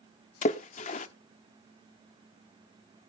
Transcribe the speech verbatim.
(no speech)